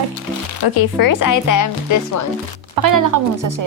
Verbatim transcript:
Okay, first item, this one. Pakilala ka muna sa